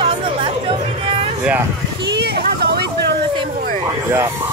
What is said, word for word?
On the left over there, yeah, he has always been on the same horse. Yeah.